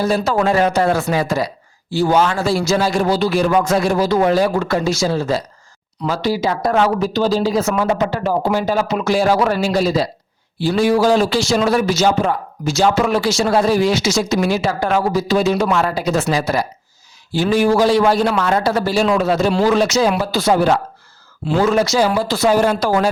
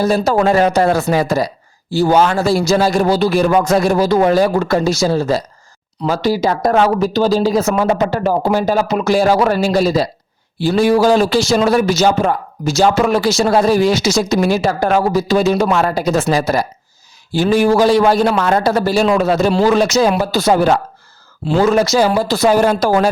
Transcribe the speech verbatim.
ಅಂತ ಓನರ್ ಹೇಳ್ತಾ ಇದ್ದಾರೆ ಸ್ನೇಹಿತರೆ. ಈ ವಾಹನದ ಇಂಜಿನ್ ಆಗಿರ್ಬೋದು, ಗೇರ್ ಬಾಕ್ಸ್ ಆಗಿರ್ಬೋದು ಒಳ್ಳೆಯ ಗುಡ್ ಕಂಡೀಷನ್ ಇದೆ. ಮತ್ತು ಈ ಟ್ರ್ಯಾಕ್ಟರ್ ಹಾಗೂ ಬಿತ್ತುವ ದಿಂಡಿಗೆ ಸಂಬಂಧಪಟ್ಟ ಡಾಕ್ಯುಮೆಂಟ್ ಎಲ್ಲ ಫುಲ್ ಕ್ಲಿಯರ್ ಆಗೋ ರನ್ನಿಂಗಲ್ಲಿದೆ. ಇನ್ನು ಇವುಗಳ ಲೊಕೇಶನ್ ನೋಡಿದ್ರೆ Bijapur Bijapur ಲೊಕೇಶನ್ಗಾದರೆ V S T ಶಕ್ತಿ ಮಿನಿ ಟ್ರ್ಯಾಕ್ಟರ್ ಹಾಗೂ ಬಿತ್ತುವ ದಿಂಡು ಮಾರಾಟಕ್ಕಿದೆ ಸ್ನೇಹಿತರೆ. ಇನ್ನು ಇವುಗಳ ಇವಾಗಿನ ಮಾರಾಟದ ಬೆಲೆ ನೋಡೋದಾದರೆ ಮೂರು ಲಕ್ಷ ಎಂಬತ್ತು ಸಾವಿರ ಮೂರು ಲಕ್ಷ ಎಂಬತ್ತು ಸಾವಿರ ಅಂತ ಓನರ್